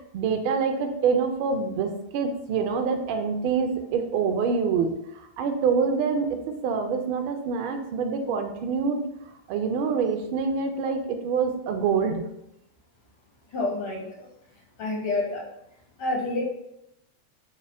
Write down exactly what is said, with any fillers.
Data like a tin of uh, biscuits, you know, that empties if overused. I told them it's a service, not a snacks, but they continued, uh, you know, rationing it like it was a gold. Oh my god, I get that. I relate